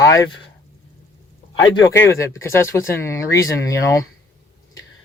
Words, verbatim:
I've, I'd be okay with it because that's within reason, you know.